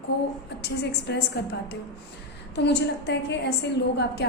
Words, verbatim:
को अच्छे से एक्सप्रेस कर पाते हो। तो मुझे लगता है कि ऐसे लोग आपके